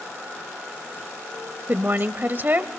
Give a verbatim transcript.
Good morning, Predator.